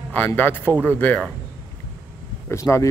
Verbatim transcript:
And that photo there, it's not even